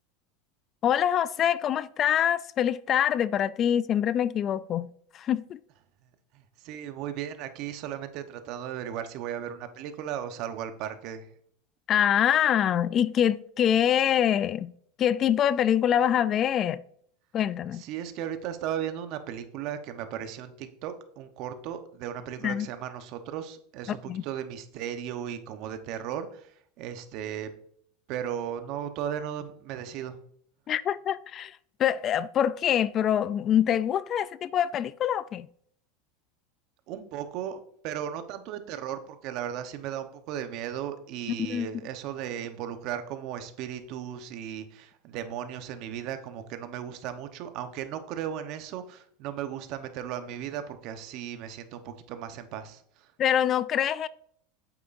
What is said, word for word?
Hola José, ¿cómo estás? Feliz tarde para ti, siempre me equivoco. Sí, muy bien. Aquí solamente tratando de averiguar si voy a ver una película o salgo al parque. Ah, ¿y qué, qué, qué tipo de película vas a ver? Cuéntame. Sí, es que ahorita estaba viendo una película que me apareció en TikTok, un corto de una película que Ah, se llama Nosotros. Es un ok. poquito de misterio y como de terror. Este, pero no, todavía no me decido. Pe- eh, ¿Por qué? ¿Pero te gusta ese tipo de película o qué? Un poco, pero no tanto de terror, porque la verdad sí me da un poco de miedo y Ujú. eso de involucrar como espíritus y demonios en mi vida como que no me gusta mucho, aunque no creo en eso, no me gusta meterlo en mi vida porque así me siento un poquito más en paz. Pero no crees